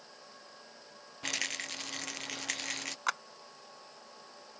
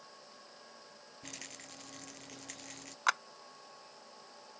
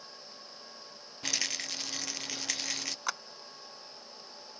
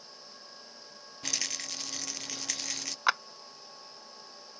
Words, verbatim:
(no speech)